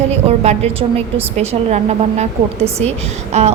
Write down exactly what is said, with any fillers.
ওর বার্থডের জন্য একটু স্পেশাল রান্নাবান্না করতেছি।